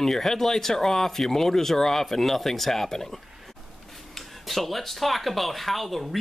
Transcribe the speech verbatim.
Your headlights are off, your motors are off, and nothing's happening. So let's talk about how the